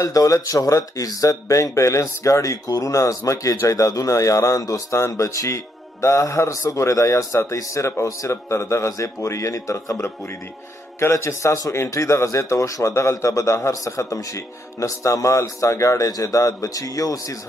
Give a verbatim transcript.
دولت، شهرت، عزت، بینک بیلنس، گاڑی، کورونه، ځمکې، جایدادونه، یاران، دوستان، بچي، دا هر څه ګورې دا یاد ساتئ صرف او صرف تر دغه ځای پورې یعنې تر قبره پورې دي. کله چې ستاسو انټري دغه ځای ته وشوه دغلته به دا هر څه ختم شي، نه ستا مال، ستا ګاډی، جایداد، بچي، یو څیز